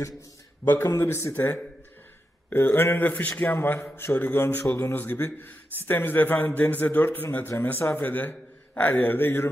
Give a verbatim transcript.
Bakımlı bir site. Ee, önünde fışkıyan var. Şöyle görmüş olduğunuz gibi. Sitemizde efendim denize dört yüz metre mesafede. Her yerde yürüme